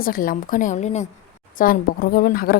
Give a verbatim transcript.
Saklang bukan yang lain yang jangan pokoknya kan hagerak